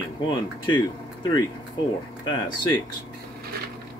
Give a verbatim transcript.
One, two, three, four, five, six.